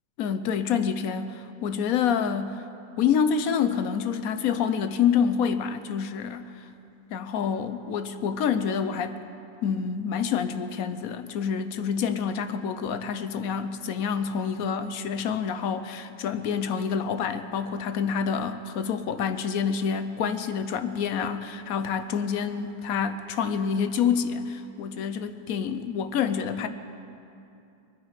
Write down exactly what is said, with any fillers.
嗯，对，传记片，我觉得我印象最深的可能就是他最后那个听证会吧，就是，然后我我个人觉得我还嗯蛮喜欢这部片子的，就是就是见证了扎克伯格他是怎样怎样从一个学生，然后转变成一个老板，包括他跟他的合作伙伴之间的这些关系的转变啊，还有他中间他创业的一些纠结，我觉得这个电影我个人觉得拍。